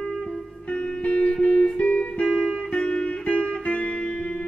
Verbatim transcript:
(no speech)